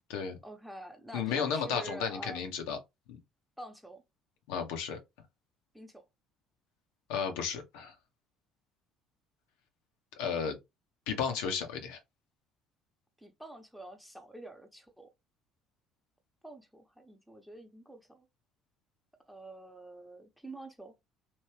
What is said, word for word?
对，OK，那嗯，没有那么大众，但你肯定知道。嗯，棒球、啊、不是，冰球、呃，不是，呃，比棒球小一点。比棒球要小一点儿的球，棒球还已经我觉得已经够小了。呃，乒乓球，